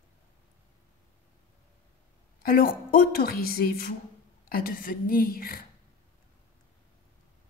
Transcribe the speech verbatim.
Alors autorisez-vous à devenir.